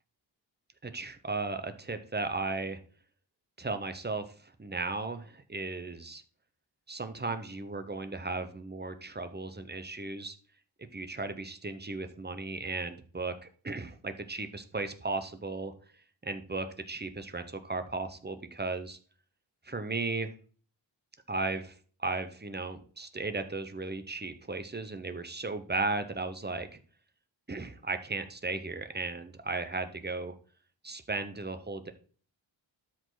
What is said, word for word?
A tr uh, a tip that I tell myself now is sometimes you are going to have more troubles and issues if you try to be stingy with money and book like the cheapest place possible and book the cheapest rental car possible because for me, I've I've, you know, stayed at those really cheap places and they were so bad that I was like, I can't stay here and I had to go spend the whole day.